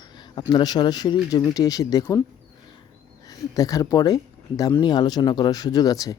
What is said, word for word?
আপনারা সরাসরি জমিটি এসে দেখুন, দেখার পরে দাম নিয়ে আলোচনা করার সুযোগ আছে।